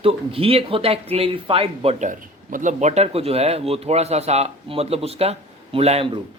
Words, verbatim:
तो घी एक होता है क्लेरिफाइड बटर, मतलब बटर को जो है वो थोड़ा सा सा मतलब उसका मुलायम रूप,